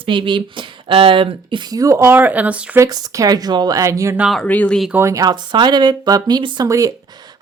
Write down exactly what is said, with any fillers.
maybe um, if you are on a strict schedule and you're not really going outside of it, but maybe somebody